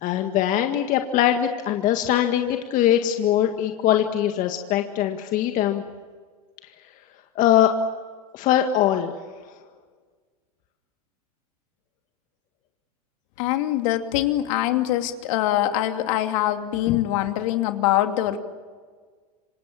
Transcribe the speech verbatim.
And when it applied with understanding, it creates more equality, respect, and freedom uh, for all. And the thing I'm just uh, I I have been wondering about the